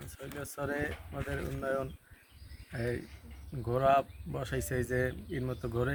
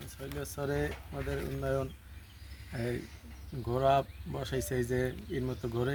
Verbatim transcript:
শৈলচরে আমাদের উন্নয়ন ঘোড়া বসাইছে যে এর মতো ঘোরে